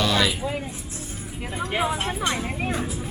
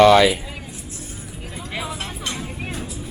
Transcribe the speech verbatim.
อย